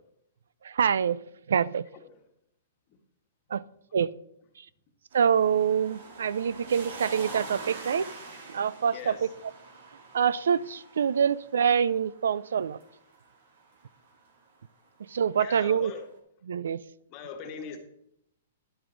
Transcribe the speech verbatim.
Hi, Karthik. Okay. So I believe we can be starting with our topic, right? Our first topic: Yes. uh, should students wear uniforms or not? So, what are Yeah, your well, opinions on this? my opinion is